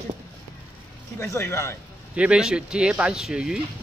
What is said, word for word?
铁板鳝鱼啊！铁板鳕铁板鳕鱼。